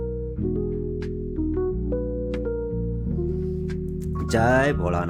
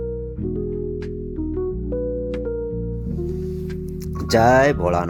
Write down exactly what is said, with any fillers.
Jay Bholanath.